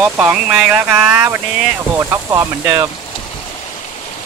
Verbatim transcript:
ป๋องมาอีกแล้วครับวันนี้โอ้โหท็อปฟอร์มเหมือนเดิม